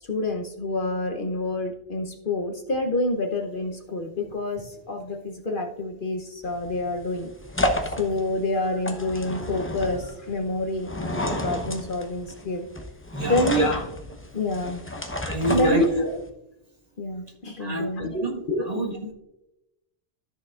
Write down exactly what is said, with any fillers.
students who are involved in sports, they are doing better in school because of the physical activities uh, they are doing. So they are improving focus, memory, and problem solving skill. Yeah, yeah, Then, yeah, you're then, right. yeah, I can And go uh, you know, nowadays